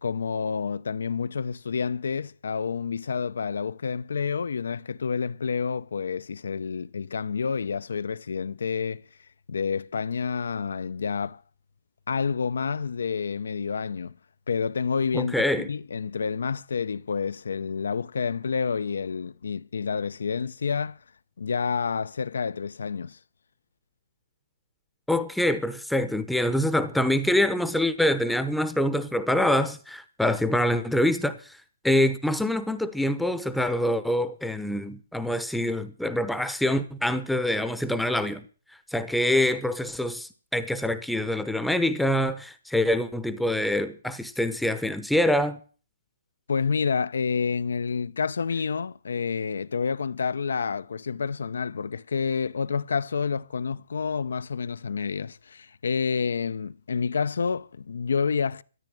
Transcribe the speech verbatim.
como también muchos estudiantes, a un visado para la búsqueda de empleo y una vez que tuve el empleo, pues hice el, el cambio y ya soy residente de España ya algo más de medio año, pero tengo Ok, viviendo aquí entre el máster y pues el- la búsqueda de empleo y, el, y, y la residencia ya cerca de tres años. ok, perfecto, entiendo. Entonces ta- también quería como hacerle, tenía algunas preguntas preparadas para así para la entrevista. Eh, más o menos cuánto tiempo se tardó en, vamos a decir, de preparación antes de, vamos a decir, tomar el avión. O sea, qué procesos hay que hacer aquí desde Latinoamérica, si hay algún tipo de asistencia financiera. Pues mira, en el caso mío, eh, te voy a contar la cuestión personal, porque es que otros casos los conozco más o menos a medias. Eh, en mi caso, yo viajé.